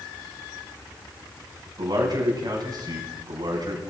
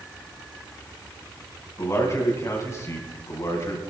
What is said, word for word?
The larger the county seat, the larger